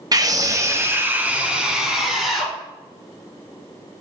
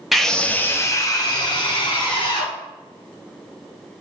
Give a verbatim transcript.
(no speech)